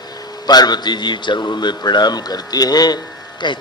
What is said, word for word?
पार्वती जी चरणों में प्रणाम करते हैं।